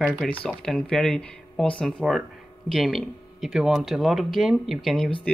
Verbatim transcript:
very very soft and very awesome for gaming. If you want a lot of game, you can use this.